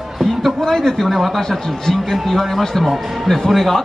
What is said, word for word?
ピンとこないですよね。私たち人権って言われましても、ね、それが